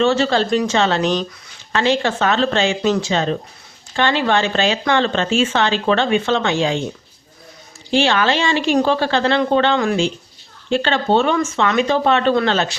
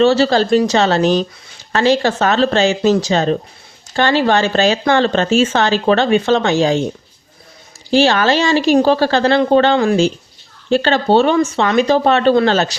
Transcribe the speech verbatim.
రోజు కల్పించాలని అనేక సార్లు ప్రయత్నించారు. కానీ వారి ప్రయత్నాలు ప్రతిసారి కూడా విఫలమయ్యాయి. ఈ ఆలయానికి ఇంకొక కథనం కూడా ఉంది. ఇక్కడ పూర్వం స్వామితో పాటు ఉన్న లక్ష్మీ